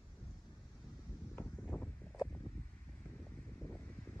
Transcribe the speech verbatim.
(no speech)